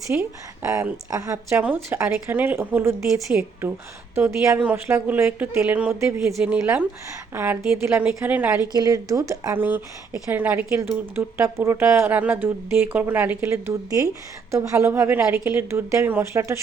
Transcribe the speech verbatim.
দিচ্ছি হাফ চামচ, আর এখানে হলুদ দিয়েছি একটু। তো দিয়ে আমি মশলাগুলো একটু তেলের মধ্যে ভেজে নিলাম। আর দিয়ে দিলাম এখানে নারিকেলের দুধ। আমি এখানে নারিকেল দুধ দুধটা পুরোটা রান্না দুধ দিয়েই করবো, নারিকেলের দুধ দিয়েই। তো ভালোভাবে নারিকেলের দুধ দিয়ে আমি মশলাটা